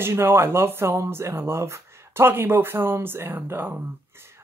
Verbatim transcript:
As you know, I love films and I love talking about films, and um,